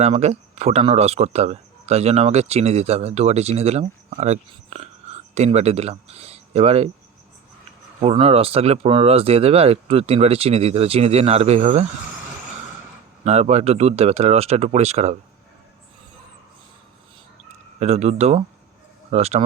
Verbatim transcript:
আমাকে ফোটানো রস করতে হবে, তাই জন্য আমাকে চিনি দিতে হবে। দু বাটি চিনি দিলাম আর তিন বাটি দিলাম। এবারে পুরনো রস থাকলে পুরনো রস দিয়ে দেবে আর একটু তিন বাটি চিনি দিতে হবে। চিনি দিয়ে নাড়বে এইভাবে, নাড়ার পর একটু দুধ দেবে, তাহলে রসটা একটু পরিষ্কার হবে। একটু দুধ দেবো, রসটা